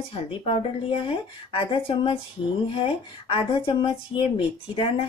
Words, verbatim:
हल्दी पाउडर लिया है, आधा चम्मच हींग है, आधा चम्मच ये मेथी दाना